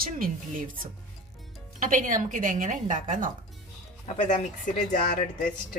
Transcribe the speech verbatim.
കുറച്ച് മിന്റ് ലീവ്സും. അപ്പോൾ ഇനി നമുക്കിതെങ്ങനെ ഉണ്ടാക്കാൻ നോക്കാം. അപ്പോൾ ഇതാ മിക്സിയുടെ ജാർ എടുത്ത് വെച്ചിട്ടുണ്ട്.